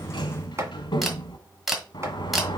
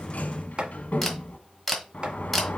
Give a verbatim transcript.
(no speech)